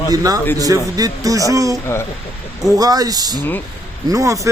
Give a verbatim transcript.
Je vous dis toujours courage. Nous on fait